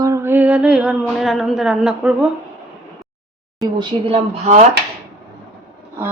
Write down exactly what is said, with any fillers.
আর হয়ে গেল, এবার মনের আনন্দে রান্না করব। বসিয়ে দিলাম ভাত,